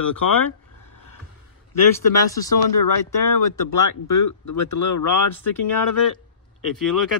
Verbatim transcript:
of the car. There's the master cylinder right there with the black boot with the little rod sticking out of it. If you look at